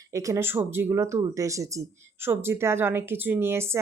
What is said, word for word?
এখানে সবজিগুলো তুলতে এসেছি। সবজিতে আজ অনেক কিছুই নিয়ে এসছে।